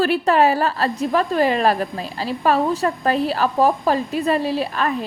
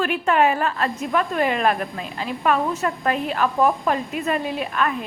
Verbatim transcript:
पुरी तळायला अजिबात वेळ लागत नाही आणि पाहू शकता ही आपोआप पलटी झालेली आहे.